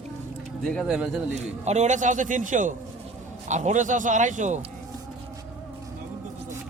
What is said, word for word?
দেখা যায় মেনশন লিবি আর ওটা চাওছে তিনশো আর হোড়ে চাওছে আড়াইশো